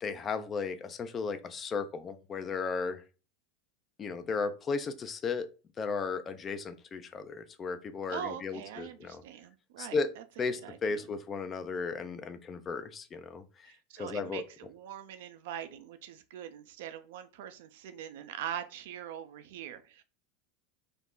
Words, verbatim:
they have, like, essentially, like, a circle where there are you know, there are places to sit that are adjacent to each other. It's where people are gonna Oh, be able okay, to, I you know, understand. Right, sit that's a face good to face idea. with one another and and converse, you know, So 'cause it I've al makes it warm and inviting, which is good instead of one person sitting in an odd chair over here.